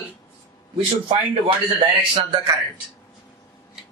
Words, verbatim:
we should find what is the direction of the current.